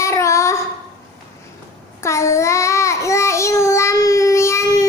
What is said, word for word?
Kalla ila illam